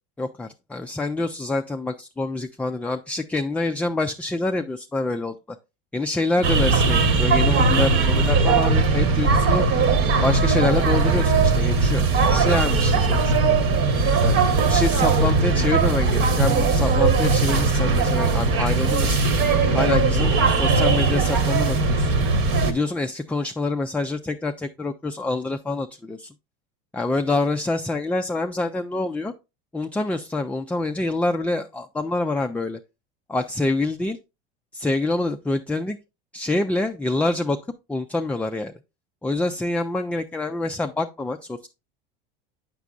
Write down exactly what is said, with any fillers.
Yok artık abi. Sen diyorsun zaten bak slow müzik falan deniyor. Abi işte kendine ayıracağın başka şeyler yapıyorsun abi öyle olduğunda. Yeni şeyler denersin. Böyle yeni hobiler, hobiler falan abi. Hep duygusunu başka şeylerle dolduruyorsun işte geçiyor. Nasıl yani bir şey sonuçta. Yani bir şey saplantıya çevirmemen gerekiyor. Yani bunu saplantıya çevirirsen mesela abi ayrıldın işte. Hala kızın sosyal medya hesaplarına bakıyorsun. Gidiyorsun eski konuşmaları, mesajları tekrar tekrar okuyorsun. Anıları falan hatırlıyorsun. Yani böyle davranışlar sergilersen abi zaten ne oluyor? Unutamıyorsun abi. Unutamayınca yıllar bile adamlar var abi böyle. Bak sevgili değil. Sevgili olmadığı platonik şeye bile yıllarca bakıp unutamıyorlar yani. O yüzden senin yapman gereken abi mesela bakmamak.